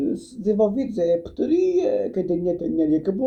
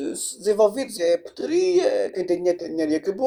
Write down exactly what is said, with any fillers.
desenvolvidos, é a potaria, quem tem dinheiro tem dinheiro e acabou.